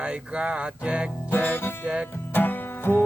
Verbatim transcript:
I got Jack, Jack, Jack.